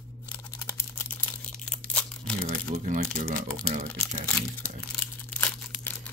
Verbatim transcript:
You're like looking like you're gonna open it like a Japanese bag.